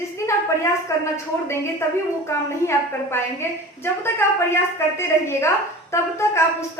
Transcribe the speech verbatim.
जिस दिन आप प्रयास करना छोड़ देंगे तभी वो काम नहीं आप कर पाएंगे। जब तक आप प्रयास करते रहिएगा तब तक आप उस